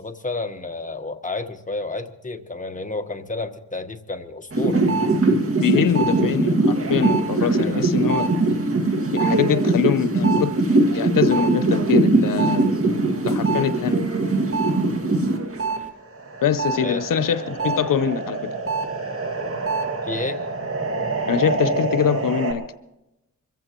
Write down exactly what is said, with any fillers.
الإصابات فعلا آه، وقعته شوية، وقعته كتير كمان، لأن هو كان فعلا في التهديف كان أسطوري. بيهين مدافعين حرفيا وحراس، يعني بحس ان هو الحاجات دي تخليهم المفروض يعتزلوا من غير تفكير. انت انت حرفيا اتهان. بس يا سيدي، بس انا شايف تشكيلتي اقوى منك على فكره. في إيه؟ انا شايف تشكيلتي كده اقوى منك.